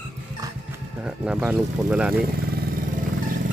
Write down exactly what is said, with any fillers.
หน้าบ้านลุงพลเวลานี้